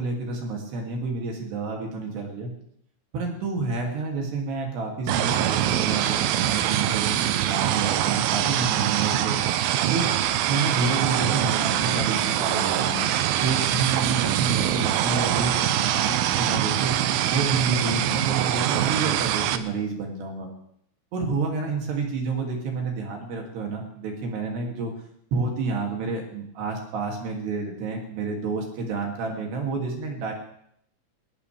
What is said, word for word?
लेके तो समस्या नहीं है, कोई मेरी ऐसी दवा भी तो नहीं चल रही है। परंतु है क्या ना, जैसे मैं काफ़ी सारे सालों से या कुछ समय से दिनचर्या से काम में रहता हूँ, काफ़ी समय मैंने इसको एक मैंने धीरे-धीरे जो है काफ़ी सारी चीज़ें किया है। एक कहीं न कहीं ऐसा मेरे को लगता है कि मैं देखिए वो चीज़ें नहीं मतलब मैं जैसे लीवर का देखिए मरीज़ बन जाऊँगा। और हुआ क्या ना, इन सभी चीज़ों को देखिए मैंने ध्यान में रखते हुए ना, देखिए मैंने ना एक जो बहुत ही यहाँ पे मेरे आस-पास में एक दे देते हैं, मेरे दोस्त के जानकार में एक है, वो जिसने डा